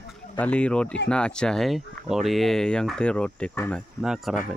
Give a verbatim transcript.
ताली रोड इतना अच्छा है और ये यंगते रोड देखो ना इतना खराब है।